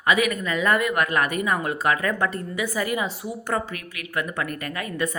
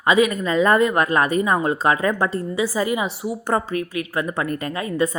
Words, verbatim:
அது எனக்கு நல்லாவே வரல, அதையும் நான் உங்களுக்கு காட்டுறேன். பட் இந்த சாரி நான் சூப்பராக ப்ரீ ப்ளீட் வந்து பண்ணிட்டேங்க. இந்த